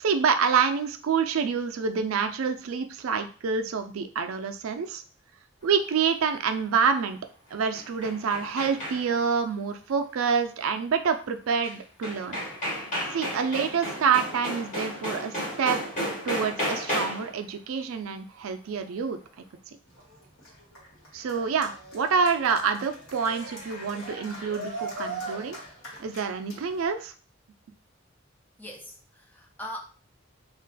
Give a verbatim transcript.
See, by aligning school schedules with the natural sleep cycles of the adolescents, we create an environment where students are healthier, more focused, and better prepared to learn. See, a later start time is therefore a step towards a stronger education and healthier youth, I could say. So, yeah, what are uh, other points if you want to include before concluding? Is there anything else? Yes. Uh,